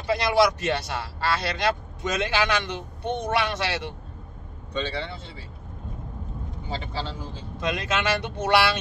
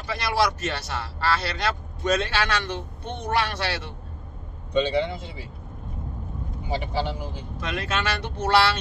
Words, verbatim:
capeknya luar biasa. Akhirnya balik kanan tuh, pulang saya tuh. Balik kanan masih lebih. Madep kanan tuh. Balik kanan tuh pulang.